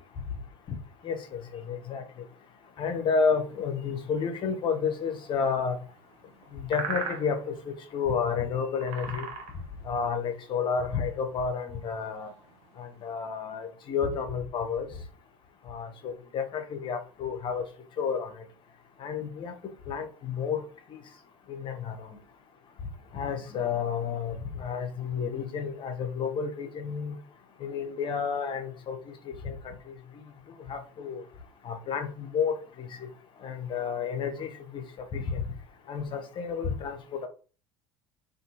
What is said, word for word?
Yes, yes, yes, exactly. And uh, the solution for this is uh, definitely we have to switch to uh, renewable energy uh, like solar, hydropower, and uh, and uh, geothermal powers. Uh, so definitely we have to have a switch over on it, and we have to plant more trees in and around. As uh, as the region, as a global region in India and Southeast Asian countries, we do have to uh, plant more trees, and uh, energy should be sufficient and sustainable transport.